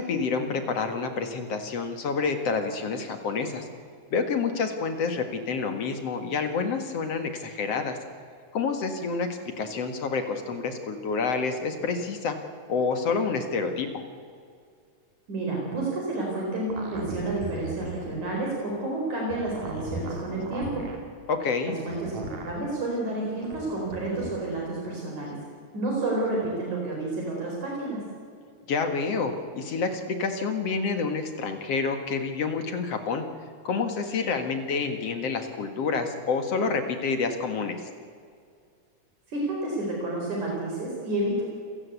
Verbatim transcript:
Pidieron preparar una presentación sobre tradiciones japonesas. Veo que muchas fuentes repiten lo mismo y algunas suenan exageradas. ¿Cómo sé si una explicación sobre costumbres culturales es precisa o solo un estereotipo? Mira, busca si la fuente menciona diferencias regionales o cómo cambian las tradiciones con el tiempo. Ok, Las fuentes confiables suelen dar ejemplos concretos o relatos personales. No solo repiten lo que oís en otras páginas. ya veo. Y si la explicación viene de un extranjero que vivió mucho en Japón, ¿cómo sé si realmente entiende las culturas o solo repite ideas comunes? Fíjate si reconoce matices y evita